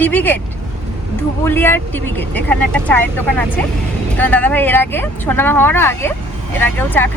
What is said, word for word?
TV gate, ধুবুলিয়ার TV gate, এখানে একটা চায়ের দোকান আছে। তো দাদা ভাই এর আগে, সোনামা হওয়ারও আগে এর আগেও চা